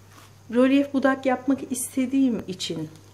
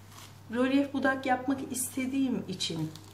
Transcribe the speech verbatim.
rölyef budak yapmak istediğim için